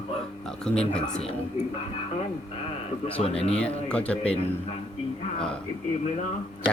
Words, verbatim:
เครื่องเล่นแผ่นเสียงส่วนอันนี้ก็จะเป็น